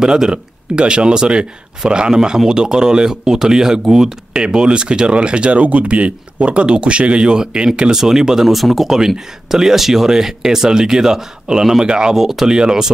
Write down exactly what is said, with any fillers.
banaadir gaashaanla sare Farxaan Maxamuud Qarole oo taliyaha guud ee booliska General Xijaar u gudbiyay warqad uu ku sheegayo in kalsooni badan uusan ku qabin taliyaashii hore ee saldhigyada lana magacaabo taliyaal cusub